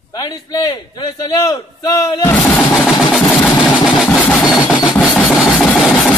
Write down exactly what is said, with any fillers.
Band is played. Salute! Salute!